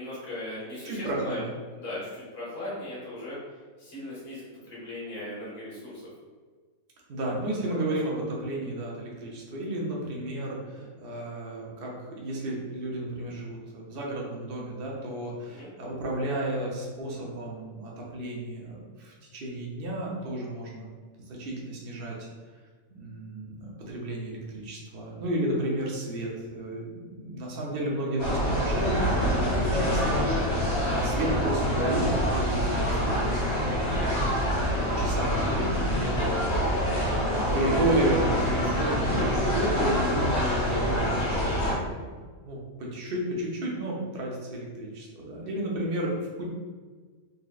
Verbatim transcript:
Немножко не Чуть существенно, прохладнее. да, чуть-чуть прохладнее, это уже сильно снизит потребление энергоресурсов. Да, ну если мы говорим об отоплении, да, от электричества или, например, э, как если люди, например, живут в загородном доме, да, то, Мгм. а, управляя способом отопления в течение дня, тоже можно значительно снижать, м, потребление электричества. Ну или, например, свет. Э, на самом деле многие люди не замечают, но очень часто, а, свет просто горит, и можно просто часами видеть где-то в коридоре, ну, по чуть-чуть, по чуть-чуть, но тратится электричество, да. Или, например, в путь